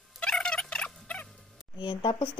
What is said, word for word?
Ayan, tapos